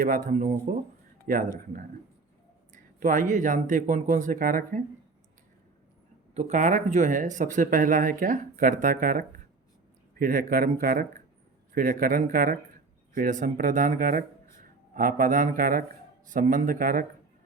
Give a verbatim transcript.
ये बात हम लोगों को याद रखना है। तो आइए जानते हैं कौन कौन से कारक हैं। तो कारक जो है सबसे पहला है क्या, कर्ता कारक, फिर है कर्म कारक, फिर है करण कारक, फिर है संप्रदान कारक, आपादान कारक, संबंध कारक